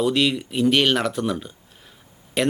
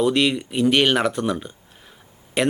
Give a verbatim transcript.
Saudi ഇന്ത്യയിൽ നടത്തുന്നുണ്ട്.